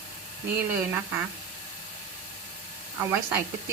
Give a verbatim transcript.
นี่เลยนะคะเอาไว้ใส่ก๋วยเตี๋ยว